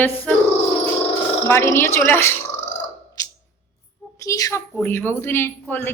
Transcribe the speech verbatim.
বাড়ি নিয়ে চলে আস। কি সব করিস বাবু তুই? নে কল